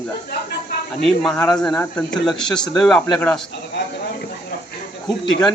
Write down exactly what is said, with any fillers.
आणि महाराज आहे ना त्यांचं लक्ष सदैव आपल्याकडे असतं. खूप ठिकाणी